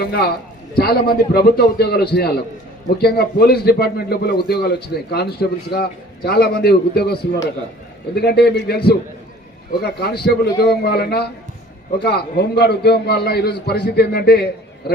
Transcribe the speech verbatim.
చాలా మంది ప్రభుత్వ ఉద్యోగాలు వచ్చినాయి వాళ్ళకు, ముఖ్యంగా పోలీస్ డిపార్ట్మెంట్ లోపల ఉద్యోగాలు వచ్చినాయి. కానిస్టేబుల్స్గా చాలా మంది ఉద్యోగస్తులు ఉన్నారు అక్కడ. ఎందుకంటే మీకు తెలుసు, ఒక కానిస్టేబుల్ ఉద్యోగం కావాలన్నా, ఒక హోంగార్డ్ ఉద్యోగం కావాలన్నా ఈరోజు పరిస్థితి ఏంటంటే